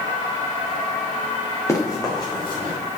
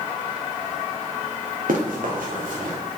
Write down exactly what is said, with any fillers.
(no speech)